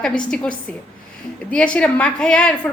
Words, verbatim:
মিষ্টি করছি দিয়া সেটা মাখাইয়া এরপর